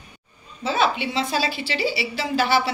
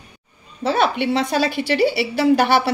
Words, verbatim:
बघा आपली मसाला खिचडी एकदम दहा